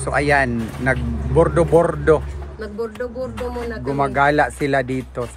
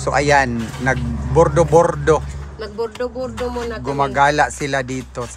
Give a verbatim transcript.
So ayan, nagbordo-bordo. Nagbordo-bordo mo na. Gumagala sila dito.